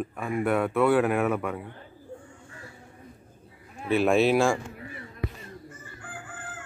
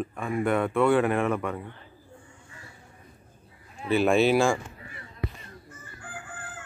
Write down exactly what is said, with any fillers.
அந்த தோகையோட நிழலை பாருங்கள், இப்படி லைனாக